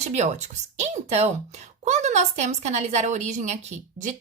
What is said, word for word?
antibióticos. Então, quando nós temos que analisar a origem aqui de